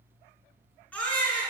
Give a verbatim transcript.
(no speech)